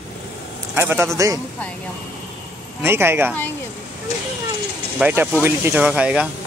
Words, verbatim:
अरे बता तो दे। नहीं खाएगा भाई, टप्पू भी लिट्टी चोखा खाएगा।